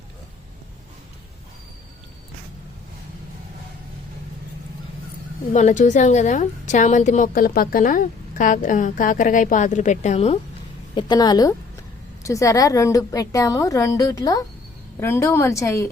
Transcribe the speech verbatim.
మొన్న చూసాం కదా చామంతి మొక్కల పక్కన కాకరకాయ పాదులు పెట్టాము, విత్తనాలు చూసారా, రెండు పెట్టాము, రెండుట్లో రెండు మొలిచాయి.